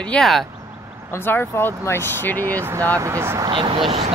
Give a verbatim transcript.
Yeah, I'm sorry for all my shitty is not because English